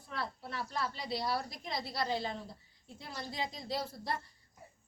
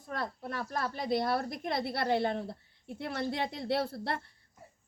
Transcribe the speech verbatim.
सोडा, पण आपला आपल्या देहावर देखील अधिकार राहिला नव्हता. इथे मंदिरातील देव सुद्धा